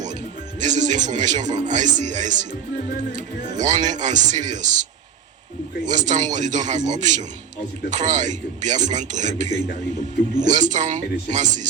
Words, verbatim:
This is information from I C I C. Warning and serious. Western world, they don't have option. Cry, Biafran to help you. Western masses.